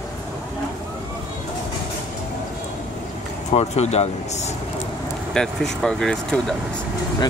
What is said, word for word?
for two dollars. That fish burger is two dollars.